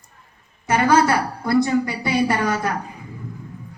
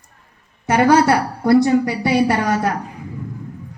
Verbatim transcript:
తర్వాత కొంచెం పెద్ద అయిన తర్వాత